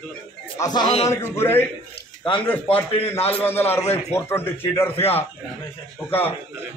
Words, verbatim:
అసహనానికి గురై కాంగ్రెస్ పార్టీని నాలుగు వందల అరవై ఫోర్ ట్వంటీ సీటర్స్ గా ఒక